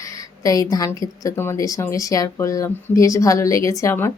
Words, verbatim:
তাই ধান ক্ষেতটা তোমাদের সঙ্গে শেয়ার করলাম, বেশ ভালো লেগেছে আমার।